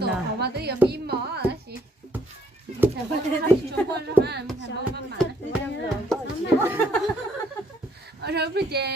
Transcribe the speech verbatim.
tổ họ mà tới giờ phim mỏ là gì thằng con hai chục con rồi ha thằng con mắm mặn ở đâu bây giờ